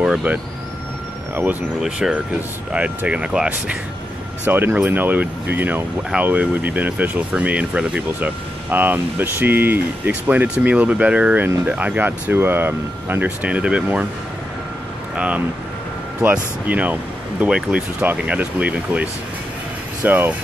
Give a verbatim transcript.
but I wasn't really sure because I had taken the class. So I didn't really know it would do, you know, how it would be beneficial for me and for other people. So, um, but she explained it to me a little bit better, and I got to um, understand it a bit more. Um, plus, you know, the way Khalees was talking, I just believe in Khalees. So